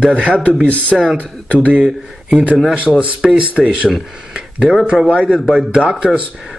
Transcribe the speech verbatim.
that had to be sent to the International Space Station. They were provided by doctors